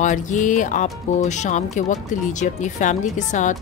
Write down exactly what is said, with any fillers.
और ये आप शाम के वक्त लीजिए अपनी फैमिली के साथ।